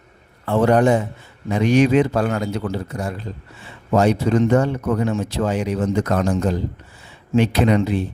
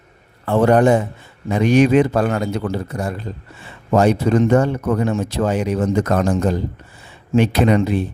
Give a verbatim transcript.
அவரால் நிறைய பேர் பலன் அடைஞ்சு கொண்டிருக்கிறார்கள். வாய்ப்பு இருந்தால் குகை நமச்சிவாயரை வந்து காணுங்கள். மிக்க நன்றி.